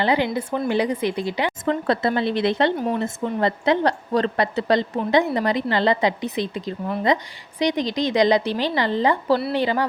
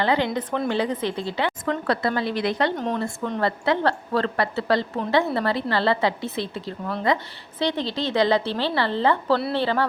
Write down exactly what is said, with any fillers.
அதனால் ரெண்டு ஸ்பூன் மிளகு சேர்த்துக்கிட்டேன். ஸ்பூன் கொத்தமல்லி விதைகள், மூணு ஸ்பூன் வத்தல், ஒரு பத்து பல் பூண்டை இந்த மாதிரி நல்லா தட்டி சேர்த்துக்கிடுவோங்க. சேர்த்துக்கிட்டு இது எல்லாத்தையுமே நல்லா பொன்னிறமாக